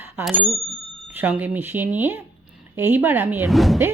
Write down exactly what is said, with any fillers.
আলু সঙ্গে মিশিয়ে নিয়ে এইবার আমি এর মধ্যে